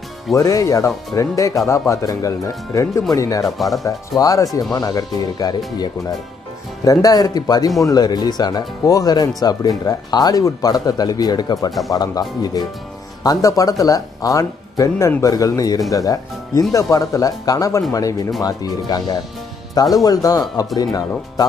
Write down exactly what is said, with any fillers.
ஒரே இடம் ரெண்டே கதாபாத்திரங்கள்னு ரெண்டு மணி நேர படத்தை சுவாரஸ்யமா நகர்த்தி இருக்காரு இயக்குனர். ரெண்டாயிரத்தி பதிமூணுல ரிலீஸ் ஆன கோஹரன்ஸ் அப்படின்ற ஹாலிவுட் படத்தை தழுவி எடுக்கப்பட்ட படம் தான் இது. அந்த படத்துல ஆண் பெண் நண்பர்கள்னு இருந்ததை இந்த படத்துல கணவன் மனைவின்னு மாத்தி இருக்காங்க. தழுவல் தான் அப்படின்னாலும்